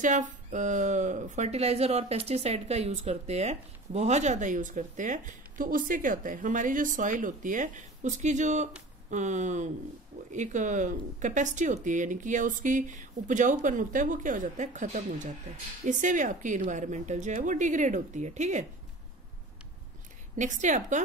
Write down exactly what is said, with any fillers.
से आप फर्टिलाइजर और पेस्टिसाइड का यूज करते हैं, बहुत ज्यादा यूज करते हैं, तो उससे क्या होता है, हमारी जो सॉइल होती है उसकी जो आ, एक कैपेसिटी होती है, यानी कि या उसकी उपजाऊपन होता है, वो क्या हो जाता है, खत्म हो जाता है। इससे भी आपकी इन्वायरमेंटल जो है वो डिग्रेड होती है। ठीक है, नेक्स्ट है आपका